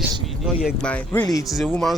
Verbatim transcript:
No, yeah, my really, it is a woman's